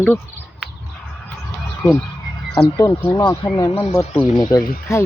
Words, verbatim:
ดูคุณอันต้นข้างนอกข้างในมันบ่ตุยนี่ก็สิไข่